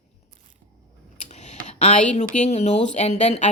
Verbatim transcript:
I looking nose and then I